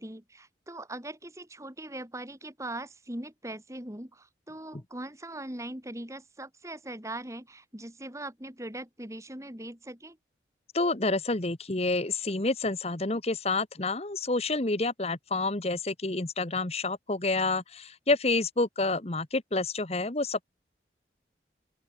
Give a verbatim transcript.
थी। तो अगर किसी छोटे व्यापारी के पास सीमित पैसे हों, तो कौन सा ऑनलाइन तरीका सबसे असरदार है, जिससे वह अपने प्रोडक्ट विदेशों में बेच सके? तो दरअसल देखिए, सीमित संसाधनों के साथ ना सोशल मीडिया प्लेटफॉर्म जैसे कि इंस्टाग्राम शॉप हो गया या फेसबुक मार्केट प्लस जो है वो सब